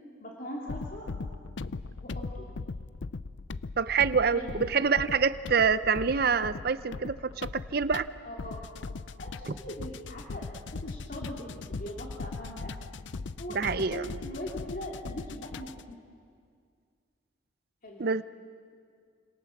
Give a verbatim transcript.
برطمان صلصه واحطه. طب حلو قوي. وبتحبي بقى الحاجات تعمليها سبايسي وكده، تحطي شطه كتير بقى؟ ده حقيقة. بس